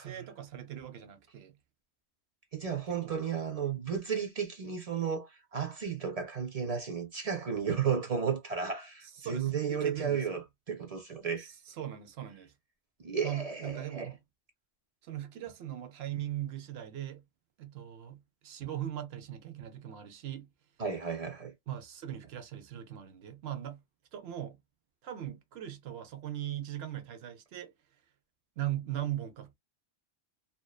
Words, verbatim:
成とかされてるわけじゃなくて。え、じゃあ本当にあの、物理的にその、暑いとか関係なしに近くに寄ろうと思ったら、そうです。全然寄れちゃうよってことですよね。そうなんです、そうなんです。イまあ、なんかでも、エその吹き出すのもタイミング次第で、えっと、よん、ごふん待ったりしなきゃいけない時もあるし、ー。はいはいはいはい。まあ、すぐに吹き出したりする時もあるんで、まあ、な、人、もう、多分来る人はそこにいちじかんぐらい滞在して、何、何本か